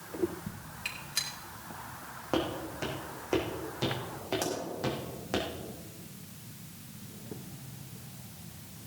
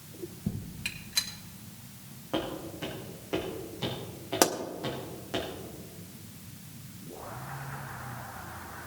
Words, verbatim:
(no speech)